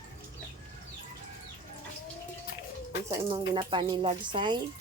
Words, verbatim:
Sa imong ginapanilag say